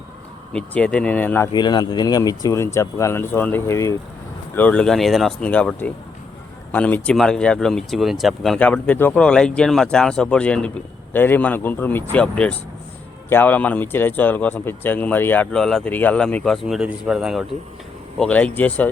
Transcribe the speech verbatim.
మిర్చి అయితే నేను నాకు వీలైనంత దీనిగా మిర్చి గురించి చెప్పగలండి. చూడండి, హెవీ లోడ్లు కానీ ఏదైనా వస్తుంది కాబట్టి మన మిర్చి మార్కెట్ యార్డ్లో మిర్చి గురించి చెప్పగలను. కాబట్టి ప్రతి ఒక్కరు ఒక లైక్ చేయండి, మా ఛానల్ సపోర్ట్ చేయండి. డైలీ మన గుంటూరు మిర్చి అప్డేట్స్ కేవలం మన మిర్చి రైతు సోదరుల కోసం ప్రత్యేకంగా మరి యార్డ్లో అలా తిరిగి అలా మీకోసం వీడియో తీసి పెడతాం. కాబట్టి ఒక లైక్ చేసి